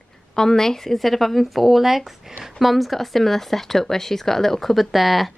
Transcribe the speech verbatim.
on this instead of having four legs. Mum's got a similar setup where she's got a little cupboard there